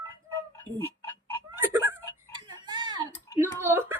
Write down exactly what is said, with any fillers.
No.